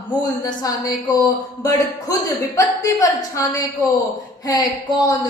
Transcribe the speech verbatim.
मूल नसाने को, बढ़ खुद विपत्ति पर छाने को, है कौन